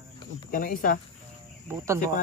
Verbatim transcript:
Umpit ka ng isa. Butan mo.